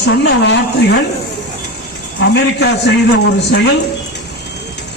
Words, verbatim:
சொன்ன வார்த்தைகள் அமெரிக்கா செய்த ஒரு செயல்